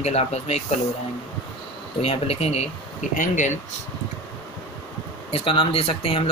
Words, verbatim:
Angle आपस में equal हो जाएंगे। तो यहाँ पे लिखेंगे कि एंगल, इसका नाम दे सकते हैं हम